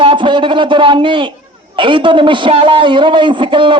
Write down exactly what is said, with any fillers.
వేడుకల దూరాన్ని ఐదు నిమిషాల ఇరవై సెకండ్ల